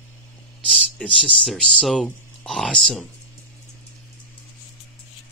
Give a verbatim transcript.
it's, it's just, they're so awesome.